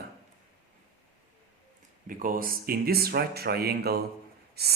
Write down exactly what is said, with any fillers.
because in this right triangle